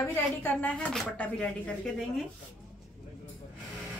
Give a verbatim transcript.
भी रेडी करना है, दुपट्टा भी रेडी करके देंगे।